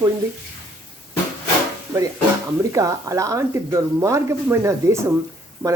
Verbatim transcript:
పోయింది. మరి అమెరికా అలాంటి దుర్మార్గమైన దేశం. మన